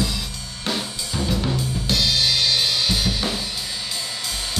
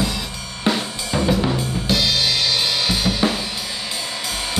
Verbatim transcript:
(no speech)